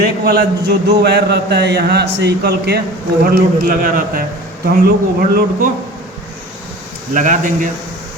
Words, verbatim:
एक वाला जो दो वायर रहता है यहाँ से निकल के ओवरलोड लगा रहता है, तो हम लोग ओवरलोड को लगा देंगे।